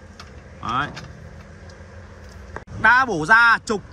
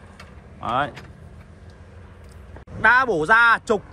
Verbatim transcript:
Đấy. Đã bổ ra trục